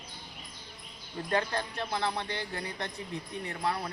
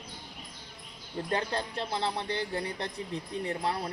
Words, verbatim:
विद्यार्थ्यांच्या मनामध्ये गणिताची भीती निर्माण होणे